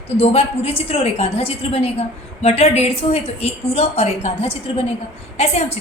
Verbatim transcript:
तो दो बार पूरे चित्र और एक आधा चित्र बनेगा। मटर डेढ़ सौ है तो एक पूरा और एक आधा चित्र बनेगा। ऐसे हम